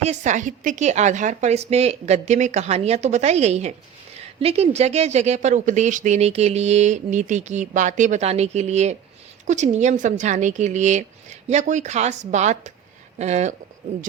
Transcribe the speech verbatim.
भारतीय साहित्य के आधार पर इसमें गद्य में कहानियाँ तो बताई गई हैं, लेकिन जगह जगह पर उपदेश देने के लिए, नीति की बातें बताने के लिए, कुछ नियम समझाने के लिए या कोई ख़ास बात